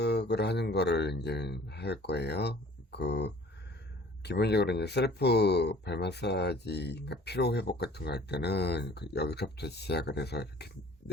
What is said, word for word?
그걸 하는 거를 이제 할 거예요. 그 기본적으로 이제 셀프 발 마사지, 그러니까 피로 회복 같은 거 할 때는 그 여기서부터 시작을 해서 이렇게